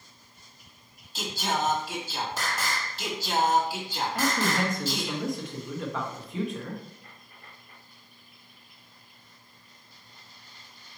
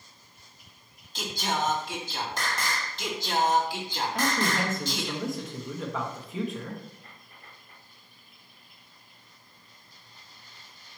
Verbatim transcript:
Good job, good job. Good job, good job. Ashley Henson solicitude about the future.